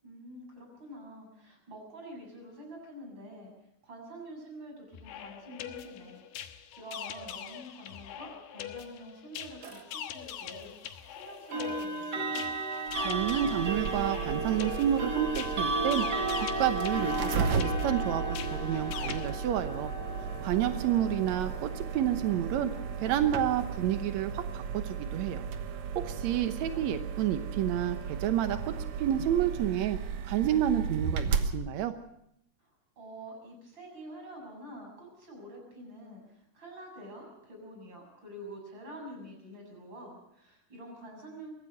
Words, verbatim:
음, 그렇구나. 먹거리 위주로 생각했는데 관상용 식물도 좀 관심이 생기네. 그러면 먹는 작물과 관상용 식물을 같이 키울 때 신경 써야 점이 있을까? 먹는 작물과 관상용 식물을 함께 키울 땐 빛과 물 요소가 비슷한 조합을 고르면 관리가 쉬워요. 관엽식물이나 꽃이 피는 식물은 베란다 분위기를 확 바꿔주기도 해요. 혹시 색이 예쁜 잎이나 계절마다 꽃이 피는 식물 중에 관심 가는 종류가 있으신가요? 어, 잎색이 화려하거나 꽃이 오래 피는 칼라데아, 베고니아, 그리고 제라늄이 눈에 들어와. 이런 관상용